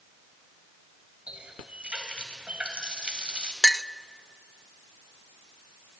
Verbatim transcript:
(no speech)